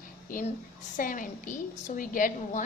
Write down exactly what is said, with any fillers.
in seventy, so we get one